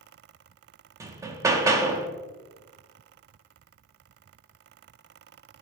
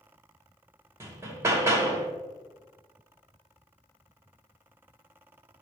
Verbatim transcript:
(no speech)